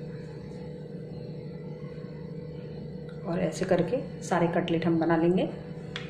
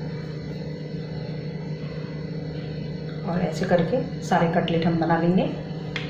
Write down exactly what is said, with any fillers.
और ऐसे करके सारे कटलेट हम बना लेंगे।